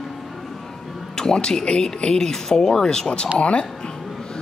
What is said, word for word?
twenty-eight eighty-four is what's on it.